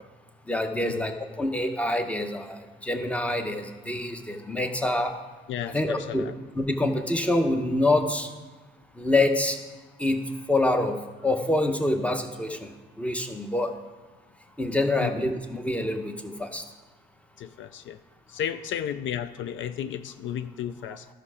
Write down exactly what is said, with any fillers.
There, there's like OpenAI, there's uh, Gemini, there's this, there's Meta. I Yeah, think there's a lot. the, the competition will not let it fall out of or fall into a bad situation very soon. But in general, I believe it's moving a little bit too fast. Too fast, yeah. Same same with me actually. I think it's moving too fast.